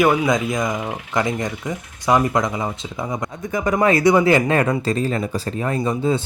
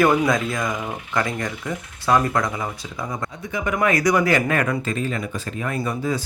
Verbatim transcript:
இங்கே வந்து நிறையா கடைங்க இருக்குது, சாமி படங்கள்லாம் வச்சுருக்காங்க. பட் அதுக்கப்புறமா இது வந்து என்ன இடம்னு தெரியல எனக்கு சரியா. இங்கே வந்து